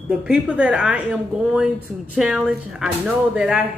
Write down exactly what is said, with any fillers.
The people that I am going to challenge, I know that I